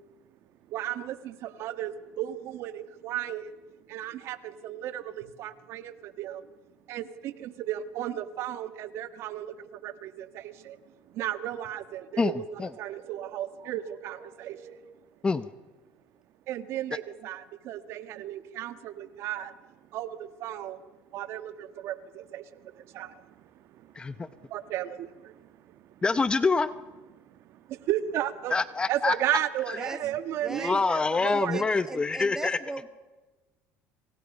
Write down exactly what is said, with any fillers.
where I'm listening to mothers boo-hooing and crying, and I'm having to literally start praying for them and speaking to them on the phone as they're calling looking for representation, not realizing that it was going to turn into a whole spiritual conversation. Mm. And then they decide, because they had an encounter with God over the phone while they're looking for representation for their child or family member. That's what you're doing? That's what God doing. That's, that's Lord have mercy. And, and that's what